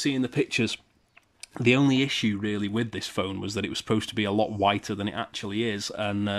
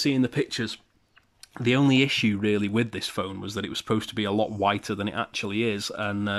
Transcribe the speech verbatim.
seeing the pictures. The only issue really with this phone was that it was supposed to be a lot whiter than it actually is, and uh,